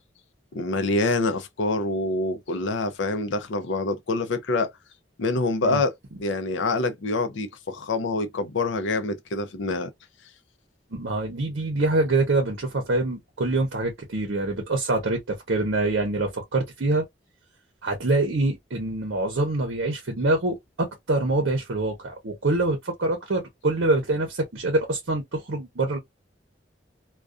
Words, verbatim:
مليانة أفكار وكلها فاهم داخلة في بعضها، كل فكرة منهم مم. بقى يعني عقلك بيقعد يفخمها ويكبرها جامد كده في دماغك. ما هو دي دي دي حاجة كده كده بنشوفها فاهم كل يوم في حاجات كتير، يعني بتأثر على طريقة تفكيرنا. يعني لو فكرت فيها هتلاقي إن معظمنا بيعيش في دماغه أكتر ما هو بيعيش في الواقع، وكل ما بتفكر أكتر كل ما بتلاقي نفسك مش قادر أصلا تخرج بره